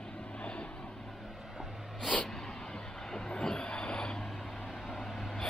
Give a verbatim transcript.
(no speech)